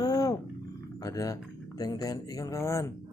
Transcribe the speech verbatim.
Ada tank T N I kawan-kawan.